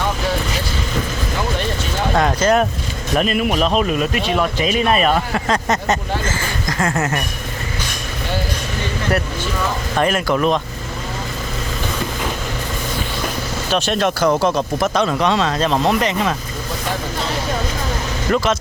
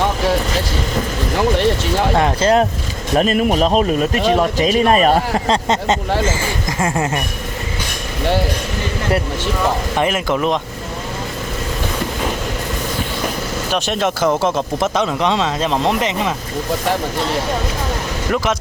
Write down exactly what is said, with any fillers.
À thế á, lấy nên nó một là hô lửa là tôi chỉ lo chế lên này à? Ấy lên cầu lua. Cho xem cho khẩu có cả bù bắt táo nữa có mà, nhưng mà món beng mà. Lúc có